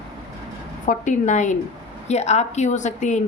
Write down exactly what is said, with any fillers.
forty nine ये आपकी हो सकती है